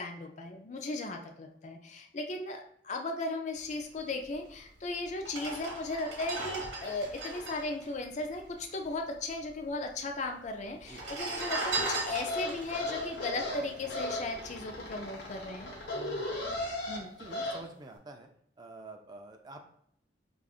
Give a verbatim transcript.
Stand हो पाए, मुझे जहाँ तक लगता है। लेकिन अब अगर हम इस चीज़ को देखें, तो ये जो चीज़ है मुझे लगता है कि अ, इतने सारे इन्फ्लुएंसर्स हैं, कुछ तो बहुत अच्छे हैं जो कि बहुत अच्छा काम कर रहे हैं, जी। लेकिन मुझे लगता है कुछ ऐसे भी हैं जो कि गलत तरीके से शायद चीज़ों को प्रमोट कर रहे हैं। हुँ, हुँ। चलिए समझ में आता है। अ, ब आप